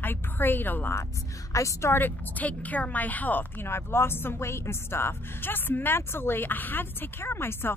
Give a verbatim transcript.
I prayed a lot. I started taking care of my health. You know, I've lost some weight and stuff. Just mentally, I had to take care of myself.